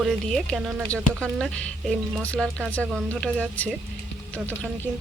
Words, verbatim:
করে দিয়ে, কেননা যতক্ষণ না এই মশলার কাঁচা গন্ধটা যাচ্ছে ততক্ষণ কিন্তু